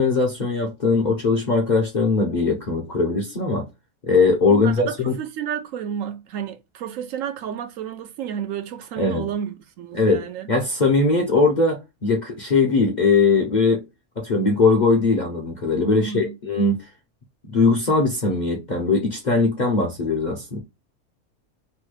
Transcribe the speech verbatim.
organizasyon yaptığın o çalışma arkadaşlarınla bir yakınlık kurabilirsin ama e, Arada organizasyon profesyonel koyulmak, hani profesyonel kalmak zorundasın ya, hani böyle çok samimi evet. olamıyorsunuz Evet. yani. Yani samimiyet orada yak şey değil. E, böyle atıyorum bir goy goy değil anladığım kadarıyla. Böyle Hı hı. şey hmm, duygusal bir samimiyetten, böyle içtenlikten bahsediyoruz aslında.